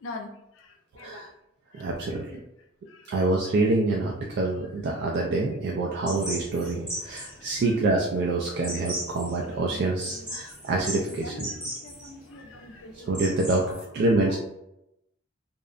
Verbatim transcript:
None. Absolutely. I was reading an article the other day about how restoring seagrass meadows can help combat oceans acidification. So did the documentary mention